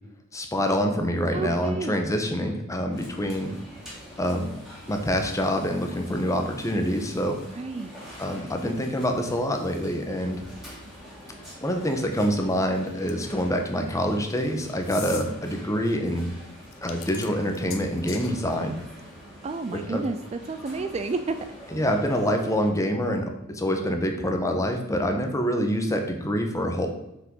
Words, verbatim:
spot on for me right now. I'm Okay. transitioning um, between um, my past job and looking for new opportunities. So Great. um, I've been thinking about this a lot lately. And one of the things that comes to mind is going back to my college days. I got a, a degree in uh, digital entertainment and game design. Oh my With, um, goodness, that sounds amazing. yeah, I've been a lifelong gamer and it's always been a big part of my life, but I've never really used that degree for a whole